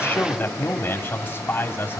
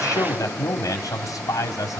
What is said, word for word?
show that no man shall despise us